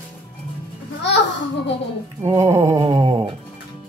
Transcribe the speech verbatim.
Oh! Oh!